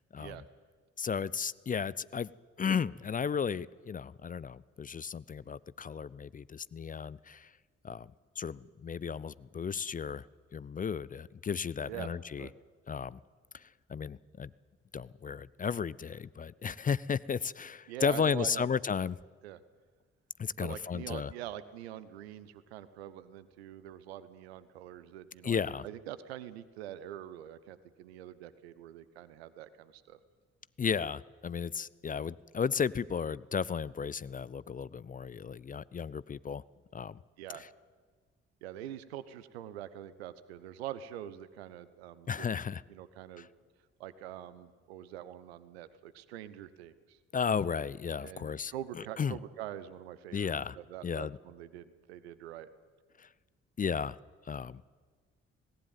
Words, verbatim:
Um, Yeah. so it's yeah, it's I've and I really, you know, I don't know. There's just something about the color, maybe this neon, um, sort of maybe almost boosts your your mood. It gives you that Yeah, energy. but Um, I mean, I don't wear it every day, but it's yeah, I definitely in know the I noticed that. summertime. Yeah. It's But kind of like fun neon, to, yeah, like neon greens were kind of prevalent then too. There was a lot of neon colors that, you know, I think yeah, I think that's kind of unique to that era, really. I can't think any other decade where they kind of had that kind of stuff. yeah. I mean, it's yeah. I would I would say people are definitely embracing that look a little bit more, y- like yo- younger people. Um, Yeah. Yeah, the eighties culture is coming back. I think that's good. There's a lot of shows that kind of um that, you know, kind of like um what was that one on Netflix? Stranger Things. oh right, yeah, of And course. Cobra Kai, Cobra Kai is one of my favorites. Yeah, That, that yeah, that's one they did they did right. yeah. Um,